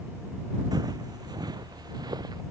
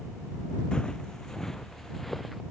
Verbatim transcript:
(no speech)